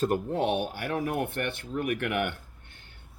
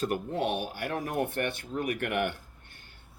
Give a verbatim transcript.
to the wall, I don't know if that's really going to